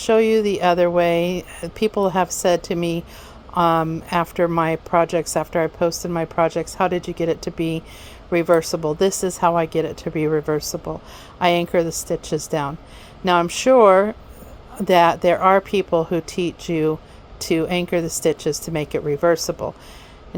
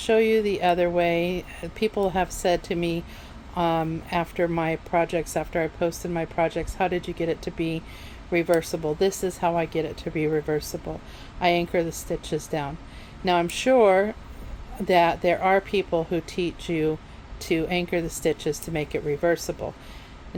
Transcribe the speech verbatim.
Show you the other way. People have said to me um, after my projects, after I posted my projects, how did you get it to be reversible? This is how I get it to be reversible. I anchor the stitches down. Now I'm sure that there are people who teach you to anchor the stitches to make it reversible.